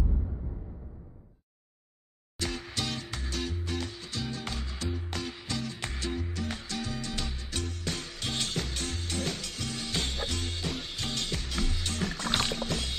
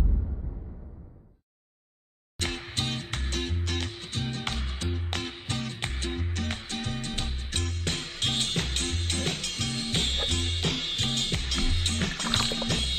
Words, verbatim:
(no speech)